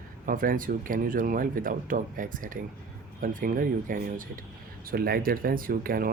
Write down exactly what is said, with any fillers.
Now friends, you can use your mobile without talkback setting. One finger you can use it. So like that friends, you can